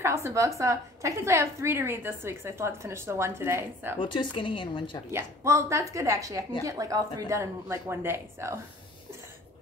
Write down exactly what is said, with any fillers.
Carlson book, so technically I have three to read this week, so I still have to finish the one today. So well, two skinny and one chubby. Yeah, well, that's good actually. I can yeah. get like all three done in like one day, so.